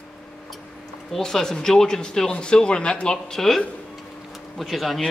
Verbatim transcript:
Also some Georgian steel and silver in that lot too, which is unusual.